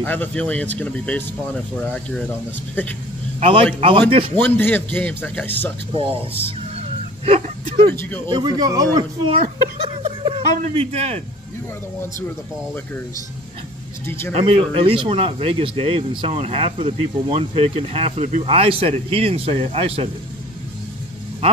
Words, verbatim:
I have a feeling it's going to be based upon if we're accurate on this pick. I like, like I one, like this. One day of games, that guy sucks balls. Dude, how did you go oh if we go oh and four, I'm going to be dead. You are the ones who are the ball lickers. It's degenerate. I mean, at least we're not Vegas Dave and selling half of the people one pick and half of the people. I said it. He didn't say it. I said it.